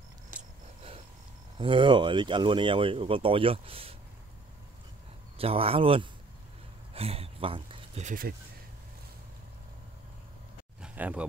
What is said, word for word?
Rồi lịch ăn luôn anh em ơi, con to chưa? Chào á luôn. Vàng phê phê phê. Em vừa